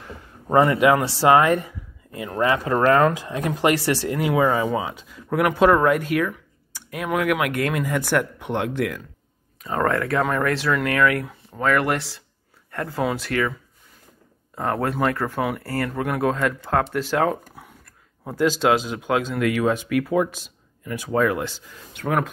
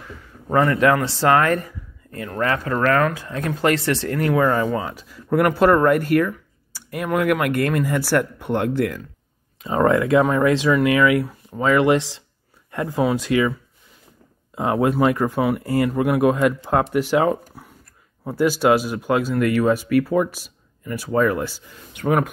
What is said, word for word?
run it down the side and wrap it around. I can place this anywhere I want. We're going to put it right here, and we're going to get my gaming headset plugged in. Alright, I got my Razer Nary wireless headphones here uh, with microphone, and we're going to go ahead and pop this out. What this does is it plugs into U S B ports, and it's wireless. So we're going to